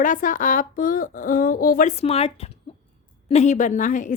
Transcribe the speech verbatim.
थोड़ा सा आप ओवर स्मार्ट नहीं बनना है।